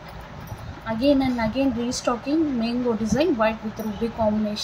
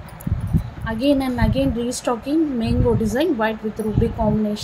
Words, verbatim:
Again and again restocking mango design white with ruby combination.